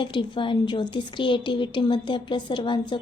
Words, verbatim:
everyone, ज्योतिष क्रिएटिव्हिटीमध्ये आपल्या सर्वांचं